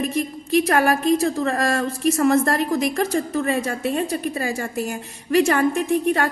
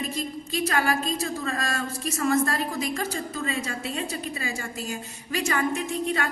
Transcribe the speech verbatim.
लड़की की चालाकी चतुर उसकी समझदारी को देखकर चतुर रह जाते हैं, चकित रह जाते हैं। वे जानते थे कि